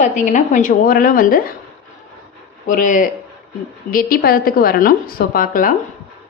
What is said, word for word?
பார்த்திங்கன்னா கொஞ்சம் ஓரளவு வந்து ஒரு கெட்டி பதத்துக்கு வரணும். ஸோ பார்க்கலாம்.